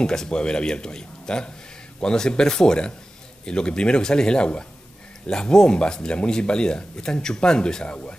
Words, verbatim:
nunca se puede haber abierto ahí, ¿tá? Cuando se perfora, eh, lo que primero que sale es el agua. Las bombas de la municipalidad están chupando esa agua